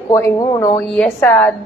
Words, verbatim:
en uno y esa